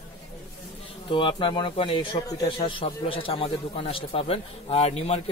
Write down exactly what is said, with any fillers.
তো আপনার মনে করেন এই সব পিঠা সার সবগুলো সাথে আমাদের দোকানে আসলে পাবেন। আর নিউ মার্কেট